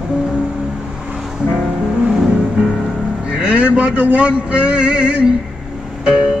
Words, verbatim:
It ain't but the one thing